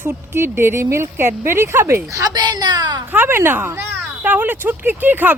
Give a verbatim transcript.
Chhutki dairy milk Cadbury খাবে? খাবে না। খাবে না? তাহলে ছুটকি কি খাবে?